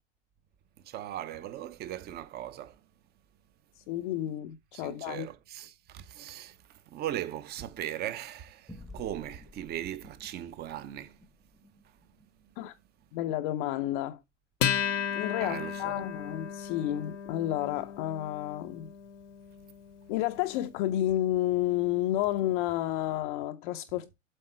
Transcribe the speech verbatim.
Ciao Ale, volevo chiederti una cosa, Sì, dimmi. Ciao Dani. sincero. Volevo sapere come ti vedi tra cinque anni. Ah, bella domanda. In Eh, lo so. realtà, sì, allora, ah, in realtà cerco di non ah, trasportare.